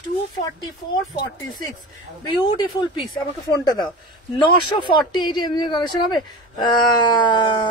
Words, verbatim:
two forty-four forty-six beautiful piece. আমাকে ফোনটা দাও। নশো ফর্টি এইট এমজি কালেকশন হবে।